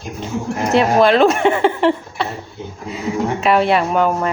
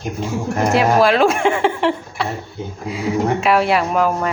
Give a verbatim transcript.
เจ็บหัวลูกกาวอย่างเมามา